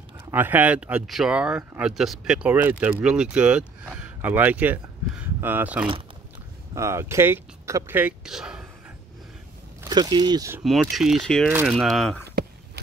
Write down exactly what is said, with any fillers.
I had a jar of this pickle red. They're really good. I like it. Uh, some uh, cake, cupcakes, cookies, more cheese here, and uh,